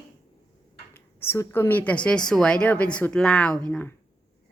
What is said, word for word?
สุดก็มีแต่สวยๆเด้อเป็นสุดลาวพี่น้อง